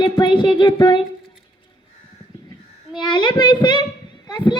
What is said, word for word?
पैसे घेतोय. मिळाले पैसे? कसले